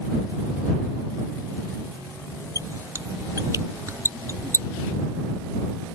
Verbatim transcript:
(no speech)